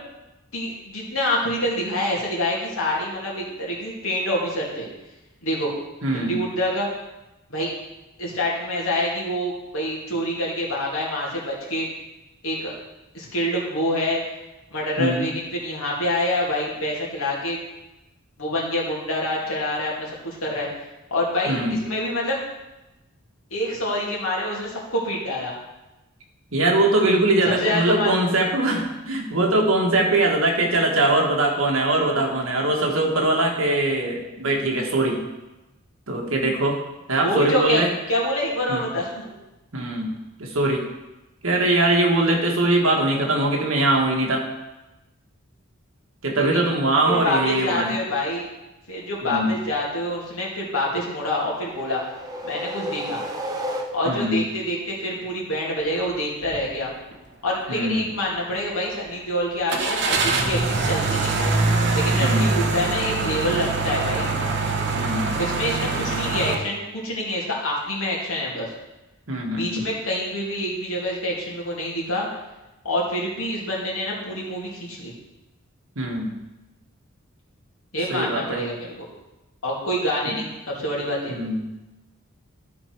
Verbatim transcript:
जितने आखिरी तक दिखाया ऐसा दिखाया कि सारी मतलब एक तरह की ट्रेंड ऑफिसर थे। देखो रणदीप हुड्डा का भाई स्टार्टिंग में ऐसा है कि वो भाई चोरी करके भागा है वहां से बच के, एक स्किल्ड वो है मर्डरर, लेकिन फिर यहाँ पे आया भाई पैसा खिला के वो बन गया, गुंडा राज चला रहा है अपना, सब कुछ कर रहा है। और भाई इसमें भी मतलब एक सॉरी के मारे उसने सबको पीट डाला यार। वो तो बिल्कुल ही ज्यादा मतलब कॉन्सेप्ट वो तो कॉन्सेप्ट ही आता था कि चल अच्छा और बता कौन है और बता कौन है, और वो सबसे ऊपर वाला के भाई ठीक है सॉरी, तो के देखो आप सॉरी बोल रहे क्या बोले एक बार और बता। हम्म सॉरी कह रहे यार ये बोल देते सॉरी बात नहीं खत्म होगी तो मैं यहाँ हो ही नहीं था कि तभी तो तुम वहां हो रही है भाई। फिर जो वापस जाते हो उसने फिर वापस मुड़ा और फिर बोला मैंने कुछ देखा, और जो देखते देखते फिर पूरी बैंड बजेगा वो देखता रह गया। और लेकिन एक मानना पड़ेगा भाई सनी देओल के आगे लेकिन रणदीप हुड्डा ने एक लेवल रखता है इसमें, इसने कुछ नहीं किया, एक्शन कुछ नहीं किया, इसका आखिरी में एक्शन है बस, बीच में कहीं पे भी एक भी जगह इसका एक्शन मेरे को नहीं दिखा, और फिर भी इस बंदे ने ना पूरी मूवी खींच ली। हम्म ये मानना पड़ेगा मेरे को, और कोई गाने नहीं, सबसे बड़ी बात है।